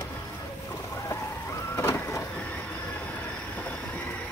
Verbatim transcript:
(no speech)